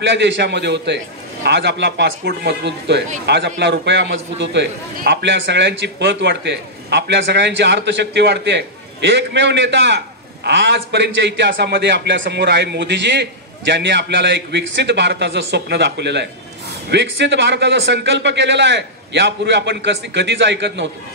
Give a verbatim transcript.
आपल्या देशामध्ये होतंय। आज आपला पासपोर्ट मजबूत होतोय, आज आपला रुपया मजबूत होतोय, आपल्या सगळ्यांची पत वाढते, आपल्या सगळ्यांची अर्थशक्ती वाढते। एकमेव नेता आजपर्यंतच्या इतिहासामध्ये आपल्या समोर आहे मोदीजी, ज्यांनी आपल्याला एक विकसित भारताचं स्वप्न दाखवलेलं आहे, विकसित भारताचा संकल्प केलेला आहे। यापूर्वी आपण कधीच ऐकत नव्हतो।